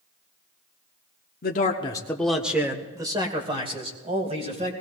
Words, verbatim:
The darkness, the bloodshed, the sacrifices, all these affect